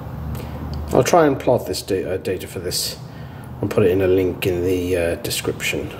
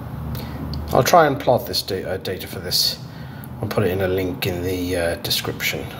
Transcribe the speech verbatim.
I'll try and plot this da uh, data for this. I'll put it in a link in the uh, description.